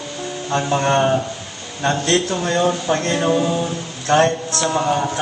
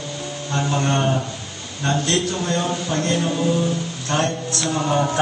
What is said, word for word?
ang mga nandito ngayon, Panginoon, kahit sa mga